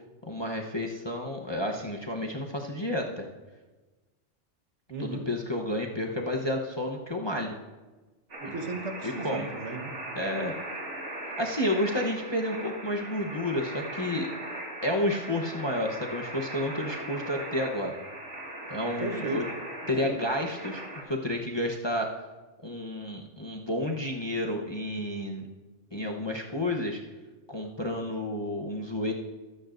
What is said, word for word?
uma refeição. Assim, ultimamente eu não faço dieta. Todo o peso que eu ganho e perco é baseado só no que eu malho. Porque você não tá precisando também. É. Assim, eu gostaria de perder um pouco mais de gordura, só que é um esforço maior, sabe? É um esforço que eu não estou disposto a ter agora. É um, eu teria gastos, porque eu teria que gastar um, um bom dinheiro em, em algumas coisas, comprando uns whey